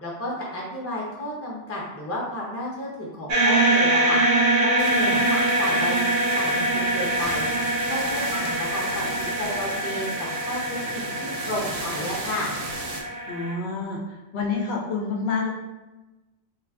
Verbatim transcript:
แล้วก็จะอธิบายข้อจำกัดหรือว่าความน่าเชื่อถือของข้อมูลน่ะค่ะไม่เน้นหนักใส่ใบใส่จนเกินไปค่อยๆอ่านนะคะตัดสินใจเอาเองจากข้อเท็จจริงที่ตรงไปอะค่ะอ๋อวันนี้ขอบคุณมากๆ